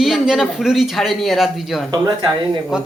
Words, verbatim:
তিন যেন ফুলুরি ছাড়েনি এরা দুজন, তোমরা ছাড়েনি কত